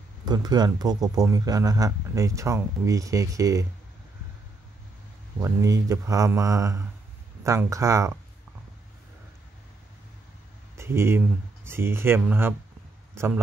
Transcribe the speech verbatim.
เพื่อนๆพบกับผมอีกแล้วนะฮะในช่อง วี เค เค วันนี้จะพามาตั้งค่าทีมสีเข้มนะครับสำหรับ